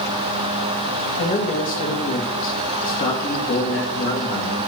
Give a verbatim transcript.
And then there's the news. Stop being bold and run line.